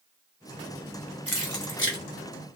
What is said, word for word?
(no speech)